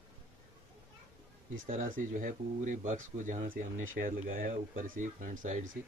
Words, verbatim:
इस तरह से जो है पूरे बक्स को जहाँ से हमने शेयर लगाया ऊपर से फ्रंट साइड से